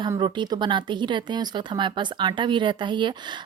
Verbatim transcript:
हम रोटी तो बनाते ही रहते हैं, उस वक्त हमारे पास आटा भी रहता ही है।